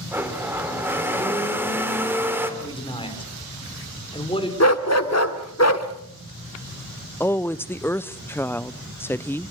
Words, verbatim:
We deny it. And what did... Oh, it's the Earth Child, said he.